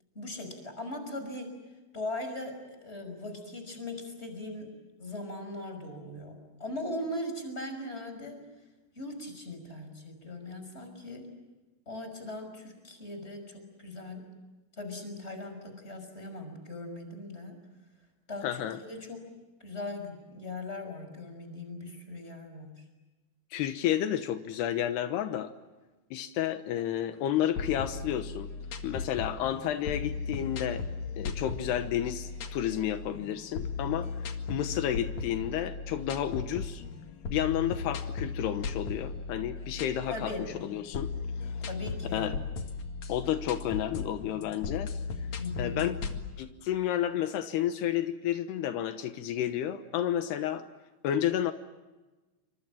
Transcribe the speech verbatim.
Bu şekilde. Ama tabii doğayla e, vakit geçirmek istediğim zamanlar da oluyor. Ama onlar için ben genelde yurt içini tercih ediyorum. Yani sanki o açıdan Türkiye'de çok güzel. Tabii şimdi Tayland'la kıyaslayamam, görmedim de. Daha Türkiye'de çok güzel yerler var, görmediğim bir sürü yer var. Türkiye'de de çok güzel yerler var da işte e, onları kıyaslıyorsun. Mesela Antalya'ya gittiğinde e, çok güzel deniz turizmi yapabilirsin ama Mısır'a gittiğinde çok daha ucuz, bir yandan da farklı kültür olmuş oluyor. Hani bir şey daha Tabii. katmış oluyorsun. Tabii ki. E, o da çok önemli oluyor bence. E, ben gittiğim yerlerde mesela senin söylediklerin de bana çekici geliyor ama mesela önceden